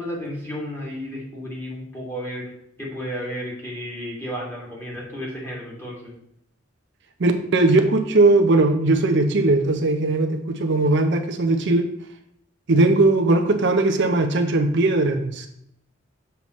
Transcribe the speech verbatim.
la atención ahí descubrir un poco a ver qué puede haber, qué, qué banda recomiendas tú de ese género entonces. Mira, yo escucho, bueno, yo soy de Chile, entonces generalmente escucho como bandas que son de Chile y tengo, conozco esta banda que se llama Chancho en Piedra.